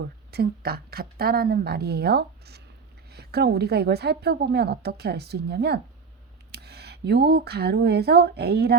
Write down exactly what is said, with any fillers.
등가 같다라는 말이에요. 그럼 우리가 이걸 살펴보면 어떻게 알 수 있냐면 요 가로에서 A랑